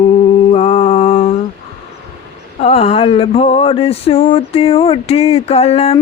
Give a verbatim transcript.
आहल भोर सूत उठी कलम